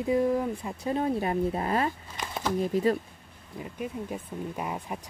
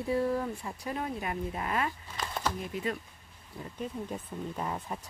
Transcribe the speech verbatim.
비듬 사천 원이랍니다. 동해 비듬 이렇게 생겼습니다. 사천